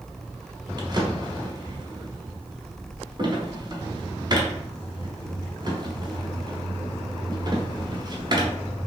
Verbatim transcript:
(no speech)